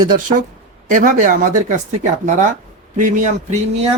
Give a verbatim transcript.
দর্শক, এভাবে আমাদের কাছ থেকে আপনারা প্রিমিয়াম প্রিমিয়াম